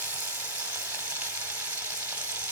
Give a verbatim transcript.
(no speech)